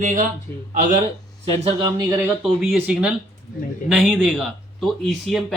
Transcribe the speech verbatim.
देगा, अगर सेंसर काम नहीं करेगा तो भी ये सिग्नल नहीं, नहीं देगा। तो ईसीएम